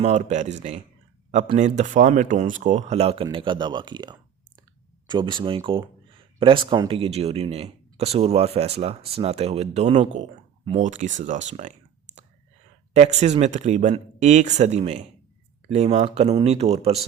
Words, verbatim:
और पेरिस ने अपने दफा में टोन्स को हलाक करने का दावा किया। चौबीस मई को प्रेस काउंटी के ज्यूरी ने कसूरवार फैसला सुनाते हुए दोनों को मौत की सज़ा सुनाई। टेक्सास में तकरीबन एक सदी में लेमा कानूनी तौर पर